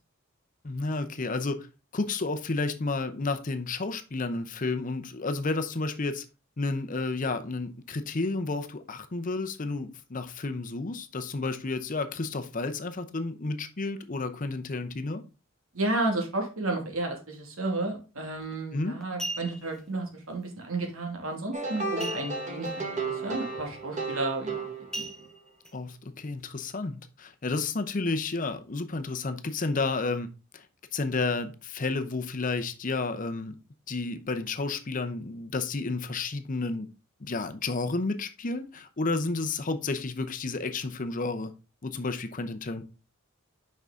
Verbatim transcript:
Na, okay. Also, guckst du auch vielleicht mal nach den Schauspielern in Filmen und also, wäre das zum Beispiel jetzt 'nen äh, ja, 'nen Kriterium, worauf du achten würdest, wenn du f nach Filmen suchst, dass zum Beispiel jetzt, ja, Christoph Waltz einfach drin mitspielt oder Quentin Tarantino? Ja, also Schauspieler noch eher als Regisseure. Ähm, Mhm. ja, Quentin Tarantino hat's mir schon 'n bisschen angetan, aber ansonsten gucke ich eigentlich wenig nach Regisseuren, aber Schauspieler, ja, definitiv. Oft, okay, interessant. Ja, das ist natürlich, ja, super interessant. Gibt's denn da ähm, gibt's denn da Fälle, wo vielleicht, ja, ähm, die bei den Schauspielern dass die in verschiedenen, ja, Genren mitspielen? Oder sind es hauptsächlich wirklich diese Actionfilm-Genre, wo zum Beispiel Quentin Taran